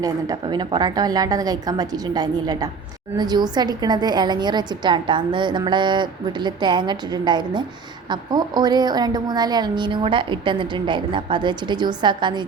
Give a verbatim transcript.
ഉണ്ടായിരുന്നുണ്ട്. അപ്പോൾ പിന്നെ പൊറോട്ട വല്ലാണ്ട് അത് കഴിക്കാൻ പറ്റിയിട്ടുണ്ടായിരുന്നില്ല കേട്ടോ. ഒന്ന് ജ്യൂസ് അടിക്കണത് ഇളനീർ വെച്ചിട്ടാണ് കേട്ടോ. അന്ന് നമ്മുടെ വീട്ടിൽ തേങ്ങ ഇട്ടിട്ടുണ്ടായിരുന്നു. അപ്പോൾ ഒരു രണ്ട് മൂന്നാല് ഇളനീരും കൂടെ ഇട്ട് തന്നിട്ടുണ്ടായിരുന്നു. അപ്പോൾ അത് വെച്ചിട്ട് ജ്യൂസ് ആക്കാമെന്ന്